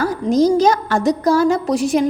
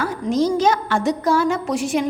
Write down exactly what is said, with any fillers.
நீங்கள் அதுக்கான பொசிஷன்